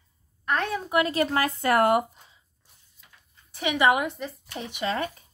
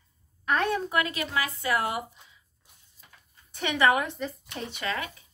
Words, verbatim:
I am going to give myself ten dollars this paycheck.